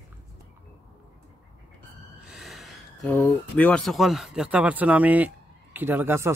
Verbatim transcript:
তো ভিউয়ার্স সকল দেখতে পাচ্ছেন আমি কিডার গাছ